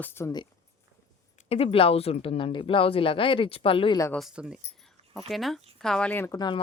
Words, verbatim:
వస్తుంది. ఇది బ్లౌజ్ ఉంటుందండి. బ్లౌజ్ ఇలాగా రిచ్ పళ్ళు ఇలాగ వస్తుంది. ఓకేనా? కావాలి అనుకున్న వాళ్ళు